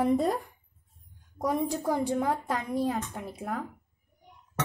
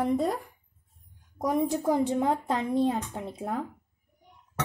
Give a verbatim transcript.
வந்து கொஞ்சம் கொஞ்சமாக தண்ணி ஆட் பண்ணிக்கலாம்.